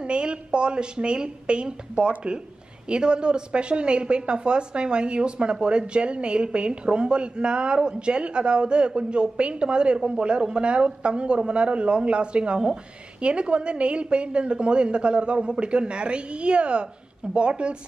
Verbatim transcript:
nail polish nail paint bottle. இது வந்து ஒரு ஸ்பெஷல் நெயில் பெயிண்ட். நான் ஃபர்ஸ்ட் டைம் வாங்கி யூஸ் பண்ண போகிறேன். Gel nail paint. ரொம்ப நேரம் ஜெல், அதாவது கொஞ்சம் பெயிண்ட் மாதிரி இருக்கும் போல். ரொம்ப நேரம் தங்கும், ரொம்ப நேரம் லாங் லாஸ்டிங் ஆகும். எனக்கு வந்து நெயில் பெயிண்ட்னு இருக்கும்போது இந்த கலர் தான் ரொம்ப பிடிக்கும். நிறைய பாட்டில்ஸ்